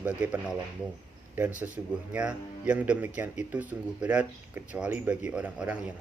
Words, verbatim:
sebagai penolongmu. Dan sesungguhnya yang demikian itu sungguh berat, kecuali bagi orang-orang yang